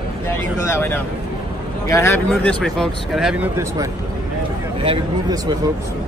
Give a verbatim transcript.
Yeah, you can go that way now. Gotta have you move this way, folks. Gotta have you move this way. Gotta have you move this way, folks.